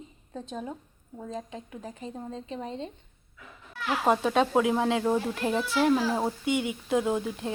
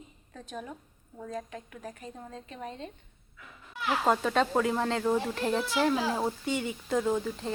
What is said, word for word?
তো চলো ওয়েদারটা একটু দেখাই তোমাদেরকে বাইরে। কতটা পরিমাণে রোদ উঠে গেছে, মানে অতিরিক্ত রোদ উঠে